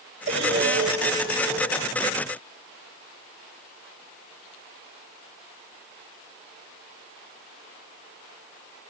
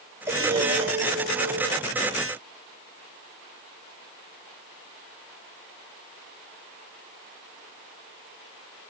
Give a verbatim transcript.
(no speech)